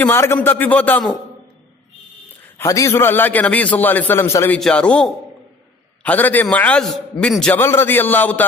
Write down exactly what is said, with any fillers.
మార్గం తప్పిపోతాము. హదీసులో అల్లాహ్ కే నబీ సల్లల్లాహు అలైహి వసల్లం సెలవిచ్చారు. హజరతే ముఆజ్ బిన్ జబల్ రదియల్లాహు